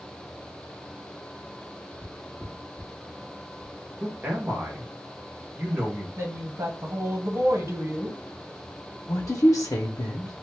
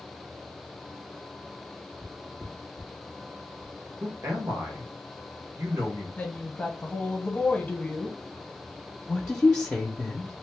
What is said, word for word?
Who am I? You know me. Then you've got the whole of the boy, do you? What did you say, Ben?